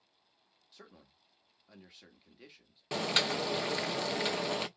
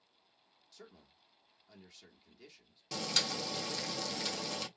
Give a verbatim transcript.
Certainly, under certain conditions.